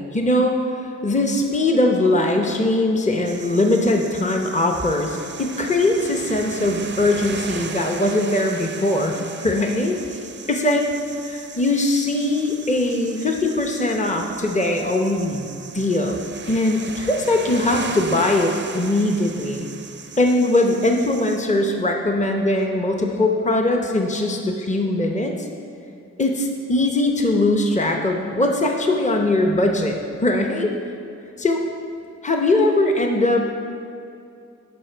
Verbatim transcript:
You know, the speed of live streams and limited time offers, it creates a sense of urgency that wasn't there before, right? It's like you see a fifty percent off today only deal, and it feels like you have to buy it immediately. And with influencers recommending multiple products in just a few minutes, it's easy to lose track of what's actually on your budget, right? So, have you ever end up